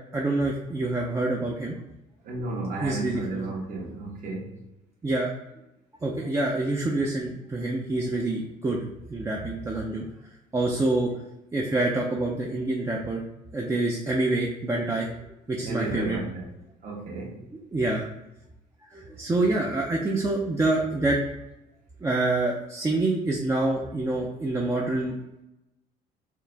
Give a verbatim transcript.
I don't know if you have heard about him. Uh, no, no, I He's haven't really heard famous. about him. Okay. Yeah. Okay. Yeah, you should listen to him. He's really good in rapping, Talanju. Also, if I talk about the Indian rapper, uh, there is Emiway Bantai, which is my Anyway, favorite. Bantai. Okay. Yeah. So yeah, I I think so. The that uh, singing is now, you know, in the modern